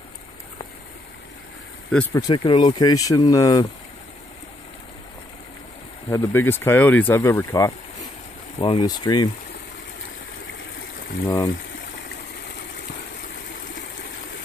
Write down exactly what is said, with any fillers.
This particular location uh, had the biggest coyotes I've ever caught along this stream. And, um,